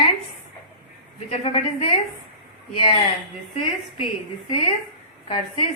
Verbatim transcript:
Which alphabet is this? Yes, this is P. This is cursive